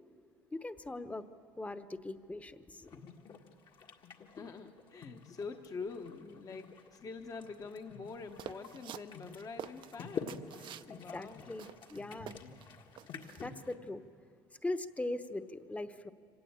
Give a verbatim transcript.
You can solve a quadratic equations. So true. Like skills are becoming more important than memorizing facts. Wow. Exactly. Yeah, that's the truth. Skill stays with you lifelong.